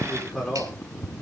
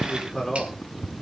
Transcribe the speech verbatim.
would cut off.